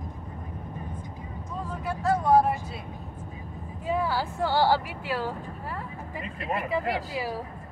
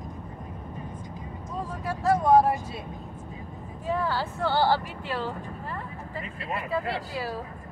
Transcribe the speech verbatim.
Oh, look at the water, Jimmy. Yeah, I saw a video. Huh? I took a video.